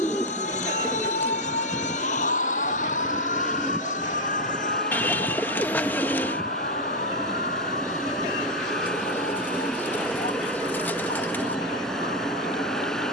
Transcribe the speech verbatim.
(no speech)